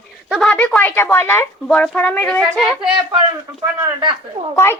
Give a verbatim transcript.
তো ভাবি কয়টা ব্রয়লার বড় ফার্মে রয়েছে? পনেরোটা। কয়